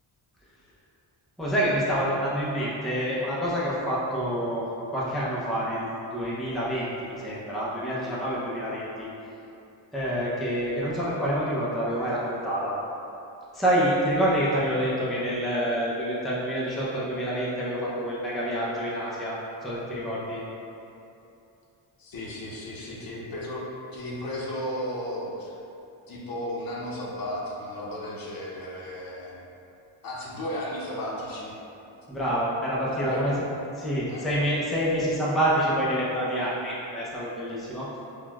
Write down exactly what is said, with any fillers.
Oh, sai che mi stava venendo in mente una cosa che ho fatto qualche anno fa, nel duemilaventi mi sembra, duemiladiciannove-duemilaventi, eh, che, che non so per quale motivo non te l'avevo mai raccontata. Sai, ti ricordi che ti avevo detto che nel, due- dal duemiladiciotto al duemilaventi avevo fatto quel mega viaggio in Asia? Non so se ti ricordi. Sì, sì, sì, sì, ti eri preso, ti eri preso tipo un anno sabbatico, una roba del genere. Anzi, due anni sabbatici. Bravo, era partita come... Due. se- Sì, Mm. sei, me- sei mesi sabbatici poi diventati anni, è stato bellissimo.